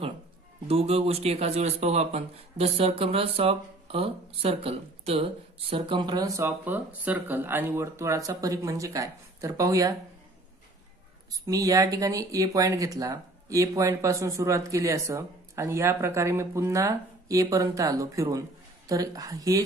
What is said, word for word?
दोघं गोष्टी एकाच वेळेस पाहू आपण. The circumference of a circle. तर सर्कम्फरन्स ऑफ अ सर्कल आणि वर्तुळाचा परिघ म्हणजे काय तर पाहूया. मी या ठिकाणी ए पॉइंट घेतला, ए पॉइंट पासून सुरुवात केली असं आणि या प्रकारे मी पुन्हा ए पर्यंत आलो फिरून. तर हे